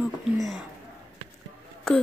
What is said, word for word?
Good.